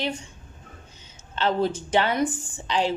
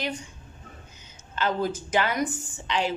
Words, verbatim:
I would dance. I